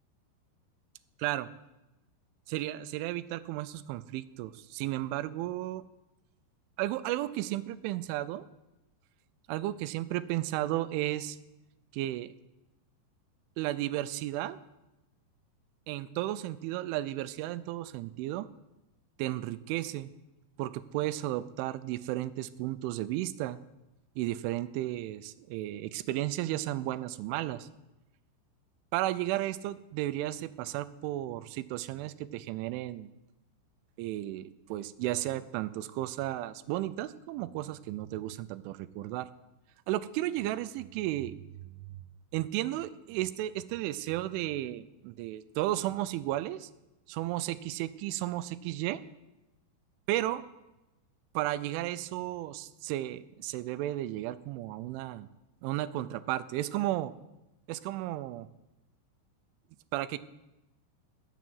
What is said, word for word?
Claro, sería, sería evitar como esos conflictos. Sin embargo, algo, algo que siempre he pensado, algo que siempre he pensado es que la diversidad, en todo sentido, la diversidad en todo sentido, te enriquece porque puedes adoptar diferentes puntos de vista y diferentes eh, experiencias, ya sean buenas o malas. Para llegar a esto, deberías de pasar por situaciones que te generen, eh, pues ya sea tantas cosas bonitas como cosas que no te gustan tanto recordar. A lo que quiero llegar es de que entiendo este, este deseo de, de todos somos iguales, somos equis equis, somos equis ye, pero para llegar a eso se, se debe de llegar como a una, a una contraparte. Es como, es como para que